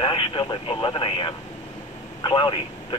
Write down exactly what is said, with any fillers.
Nashville at eleven A M Cloudy. The